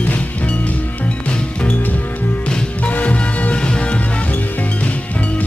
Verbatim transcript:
(no speech)